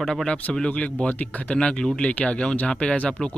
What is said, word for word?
फटाफट आप सभी लोगों के लिए एक बहुत ही खतरनाक लूट लेके आ गया हूँ, जहाँ पे गाइस आप लोग